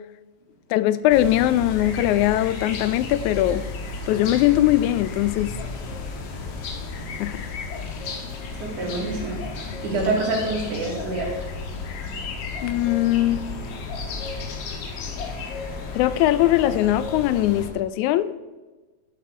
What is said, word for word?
Tal vez por el miedo no, nunca le había dado tanta mente, pero pues yo me siento muy bien, entonces... Ajá. Súper buenísimo. ¿Y qué otra cosa te gustaría estudiar? Mm, creo que algo relacionado con administración.